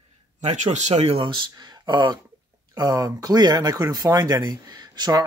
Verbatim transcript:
nitrocellulose uh, um, clear, and I couldn't find any. So